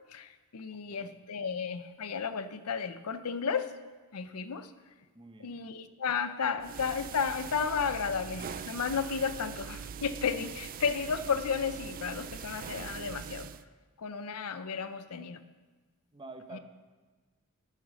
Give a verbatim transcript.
Y este, allá a la vueltita del Corte Inglés, ahí fuimos. Muy bien. Y está, está, está, está, estaba agradable. Además no pidas tanto. Yo pedí, pedí dos porciones y para dos personas era demasiado. Con una hubiéramos tenido. Va, y para,